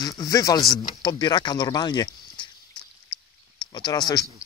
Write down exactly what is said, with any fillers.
wywal z podbieraka normalnie. Bo teraz to już